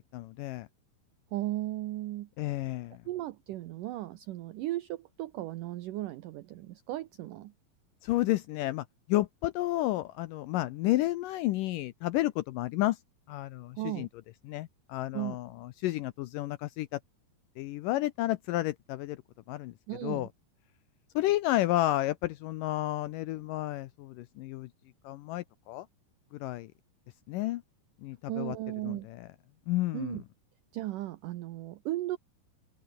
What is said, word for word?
なので、あーええ今っていうのは、その夕食とかは何時ぐらいに食べてるんですか？いつも。そうですね。まあ、よっぽど、あの、まあ、寝る前に食べることもあります。あの、主人はい。とですね。あはい。の、主人が突然お腹空いたって言われたら、釣られて食べれることもあるんですうん。けど、それ以外はやっぱりそんな寝る前、そうですね、よじかんまえとかぐらいですね、に食べ終わってるのおーで、ううん。ん。じゃあ、あの、運動